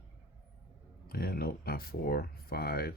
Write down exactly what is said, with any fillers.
And nope, not four, five.